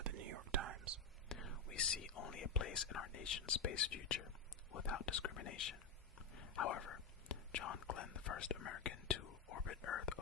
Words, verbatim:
The New York Times. We see only a place in our nation's space future without discrimination. However, John Glenn, the first American to orbit Earth